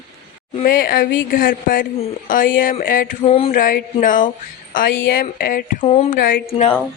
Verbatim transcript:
मैं अभी घर पर हूँ। I am at home right now. I am at home right now.